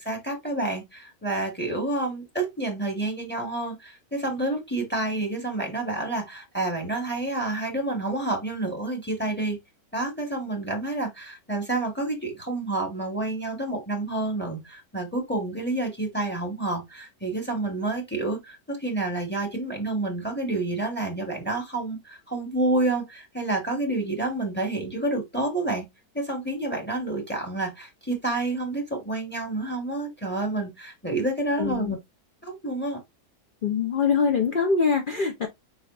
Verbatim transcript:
xa cách đó bạn, và, kiểu, ờm, ít dành thời gian cho nhau hơn. Cái xong tới lúc chia tay thì cái xong bạn đó bảo là, à, bạn đó thấy, a, hai đứa mình hổng có hợp nhau nữa thì chia tay đi. Đó, cái xong mình cảm thấy là làm sao mà có cái chuyện không hợp mà quen nhau tới một năm hơn lận, mà cuối cùng cái lý do chia tay là hổng hợp. Thì cái xong mình mới, kiểu, có khi nào là do chính bản thân mình có cái điều gì đó làm cho bạn đó không không vui hông? Hay là có cái điều gì đó mình thể hiện chưa có được tốt á bạn, cái xong khiến cho bạn đó lựa chọn là chia tay, hông tiếp tục quen nhau nữa hông á? Trời ơi, mình nghĩ tới cái đó thôi Ừm. mình khóc luôn á. Ừm, thôi thôi đừng khóc nha. Thật